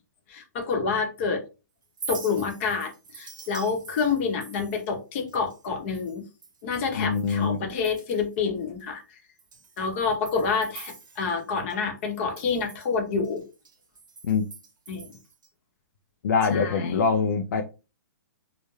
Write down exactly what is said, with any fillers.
ปรากฏว่าเกิดตกหลุมอากาศ แล้วเครื่องบินอะดันไปตกที่เกาะเกาะหนึ่ง น่าจะแถอืบแถวประม เทศฟิลิปปินส์ค่ะ แล้วก็ปรากฏว่าแถเอ่อเกาะนั้นอะเป็นเกาะที่นักโทษอยู่ อืม อืม ได้ ใชเดี๋ยวผมลอ่ งไป